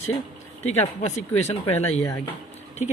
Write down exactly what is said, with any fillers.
ठीक है, आपके पास इक्वेशन पहला ये आ गया। ठीक है।